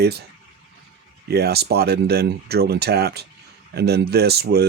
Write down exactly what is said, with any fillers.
Yeah, spotted and then drilled and tapped. And then this was